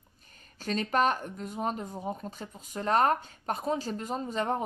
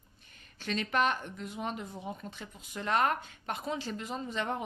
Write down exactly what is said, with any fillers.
Je n'ai pas besoin de vous rencontrer pour cela. Par contre, j'ai besoin de vous avoir